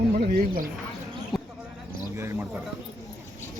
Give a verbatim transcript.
ಮಾಡ್ತಾರೆ